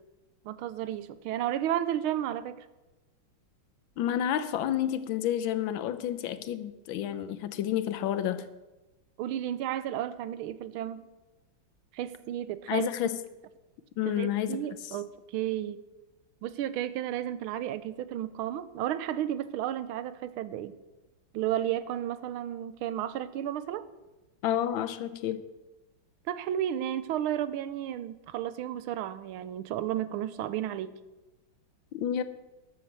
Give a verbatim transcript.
ما تهزريش. اوكي، انا اوريدي بنزل جيم على فكرة. ما انا عارفة اه ان انتي بتنزلي جيم، ما انا قلت انتي اكيد يعني هتفيديني في الحوار ده. قولي لي انتي عايزة الاول تعملي ايه في الجيم؟ خسي، عايزة تتخسي، اخس. امم عايزة تزيدي؟ اخس. اوكي. بصي، اوكي كده لازم تلعبي اجهزة المقاومة. اولا حددي بس الاول انت عايزة تخسي قد ايه، اللي هو ليكن مثلا كام، عشرة كيلو مثلا. اه، عشرة كيلو. طب حلوين يعني، ان شاء الله يا رب يعني تخلصيهم بسرعة، يعني ان شاء الله ما يكونوش صعبين عليكي. يب.